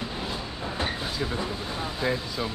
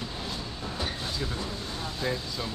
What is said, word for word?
Let's give it a bit. Thank you so much.